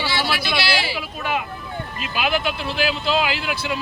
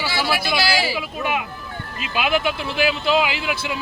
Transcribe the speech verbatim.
సంవత్సరాల వేడుకలు కూడా ఈ బాధతత్వ హృదయంతో ఐదు లక్షల